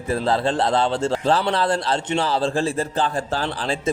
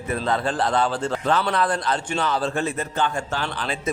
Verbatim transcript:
இருந்தார்கள். அதாவது ராமநாதன் அர்ஜுனா அவர்கள் இதற்காகத்தான் அனைத்து